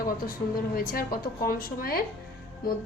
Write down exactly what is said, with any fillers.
কত সুন্দর হয়েছে আর কত কম সময়ের মধ্যে